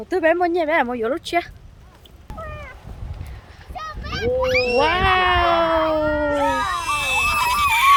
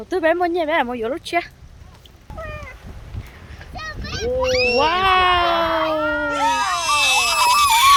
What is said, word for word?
Từ bé một nhẹ bé một yếu lúc chưa? Wow.